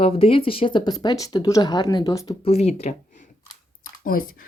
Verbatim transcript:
Вдається ще забезпечити дуже гарний доступ повітря. Ось,